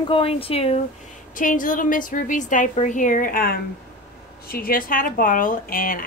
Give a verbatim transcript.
I'm going to change little Miss Ruby's diaper here. Um, she just had a bottle and